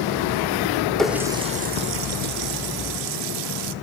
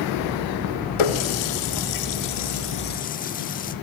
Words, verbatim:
(no speech)